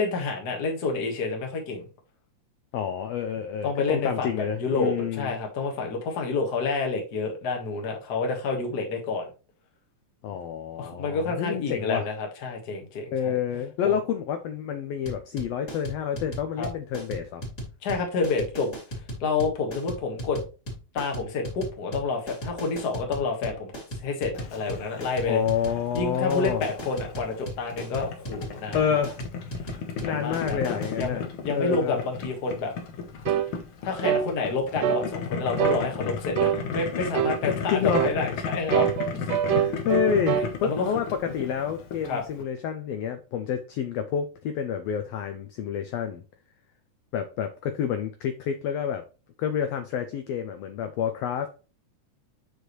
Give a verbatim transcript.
เล่นทหารน่ะเล่นโซนเอเชียจะไม่ค่อยเก่งอ๋อเออเออเออต้องไปเล่นในฝั่งแบบยุโรปใช่ครับต้องไปฝั่งยุโรปเพราะฝั่งยุโรปเขาแร่เหล็กเยอะด้านนู้นอ่ะเขาก็จะเข้ายุคเหล็กได้ก่อนอ๋อมันก็ค่อนข้างอิงแล้วนะครับใช่เจ๋งเจ๋งเออแล้วแล้วคุณบอกว่ามันมันมีแบบสี่ร้อยเทิร์นห้าร้อยเทิร์นต้องมันเล่นเป็นเทิร์นเบสหรอใช่ครับเทิร์นเบสจบเราผมสมมติผมกดตาผมเสร็จปุ๊บผมก็ต้องรอแฟถ้าคนที่สองก็ต้องรอแฟผมให้เสร็จอะไรแบบนั้นไล่ไปเลยยิ่งถ้าผู้เล่นแปดคนอ่ะกว่าจะจบตาหนึ่งก็โหนานเออนานมากเลยยังยังไม่รวมกับบางทีคนแบบถ้าใครคนไหนลบกันระหว่างสองคนเราต้องรอให้เขาลบเสร็จไม่ไม่สามารถแปลงตาได้ได้ใช่ครับเฮ้ยเพราะว่าปกติแล้วเกมซิมูเลชันอย่างเงี้ยผมจะชินกับพวกที่เป็นแบบเรียลไทม์ซิมูเลชันแบบแบบก็คือเหมือนคลิกคลิกแล้วก็แบบก็ real time strategy game อ่ะเหมือนแบบ Warcraft